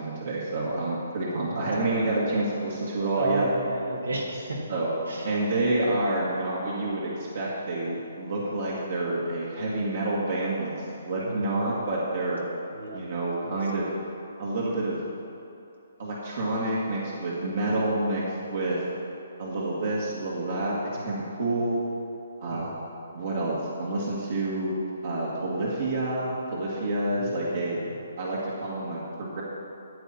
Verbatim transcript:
today, so I'm pretty pumped. I haven't even got a chance to listen to it all Oh, yet. yeah, yeah, those games. So, and they are, you know, what you would expect. They look like they're a heavy metal band with Slipknot, but they're, you Mm, know, kind of awesome. a little bit of electronic mixed with metal, mixed with a little this, a little that. It's kind of cool. Uh, Mm, what else? I'm listening to uh Polyphia. Polyphia is like a, mm. I like to call them a progressive